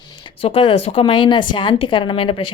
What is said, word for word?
సుఖ సుఖమైన శాంతికరణమైన ప్రశాంత